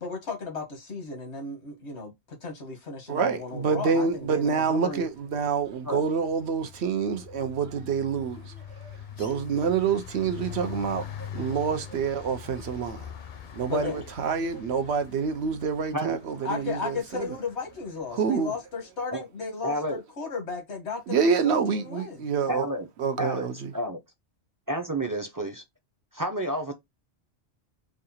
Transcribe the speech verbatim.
But we're talking about the season and then, you know, potentially finishing right. One overall. But then, but now look at now go to all those teams and what did they lose? Those none of those teams we talking about lost their offensive line. Nobody they, retired. Nobody. They didn't lose their right tackle. They didn't I can, I can say who the Vikings lost. Who? They lost their starting. They lost Alex. their quarterback. That got them. Yeah, yeah. No, we. we yeah. Alex, okay, Alex, Alex. Answer me this, please. How many offensive